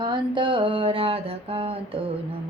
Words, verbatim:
Kant Radhakant NaMo